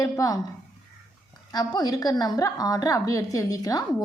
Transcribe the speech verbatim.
இருப்போம். அப்போது இருக்கிற நம்பரை ஆர்டர் அப்படியே எடுத்து எழுதிக்கலாம்.